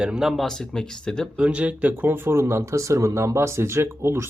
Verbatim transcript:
bahsetmek istedim. Öncelikle konforundan, tasarımından bahsedecek olursak